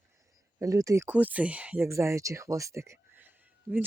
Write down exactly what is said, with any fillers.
Лютий куций, як заячий хвостик. Він